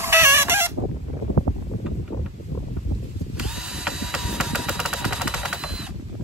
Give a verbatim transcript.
(no speech)